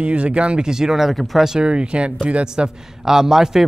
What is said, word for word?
use a gun because you don't have a compressor, you can't do that stuff. Uh, my favorite